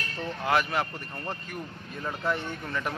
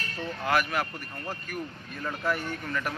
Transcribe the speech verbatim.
तो आज मैं आपको दिखाऊंगा क्यूब। ये लड़का एक मिनट में